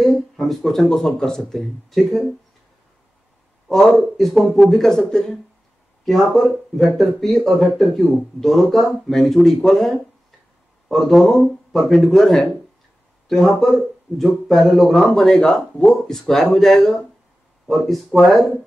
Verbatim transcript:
हम इस क्वेश्चन को सॉल्व कर सकते हैं, ठीक है। और इसको हम प्रूव भी कर सकते हैं कि यहाँ पर वेक्टर P और वेक्टर Q दोनों का मैग्नीट्यूड इक्वल है और दोनों परपेंडिकुलर है, तो यहाँ पर जो पैरेललोग्राम बनेगा वो स्क्वायर हो जाएगा और स्क्वायर